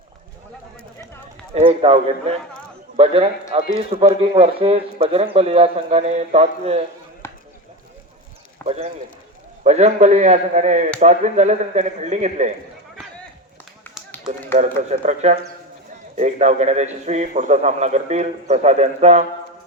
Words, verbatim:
एक धाव घेतले. बजरंग अभी super king versus Bajrang Bali या संघाने टॉस बजरंग बजरंग बली या संघाने टॉस विन झाले तर त्यांनी फिल्डिंग घेतले. सुंदर क्षेत्ररक्षण. एक धाव घेण्यात यशस्वी. पुढचा सामना करतील प्रसाद यांचा.